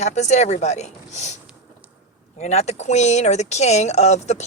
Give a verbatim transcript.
Happens to everybody. You're not the queen or the king of the